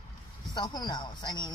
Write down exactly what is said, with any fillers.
So who knows? I mean,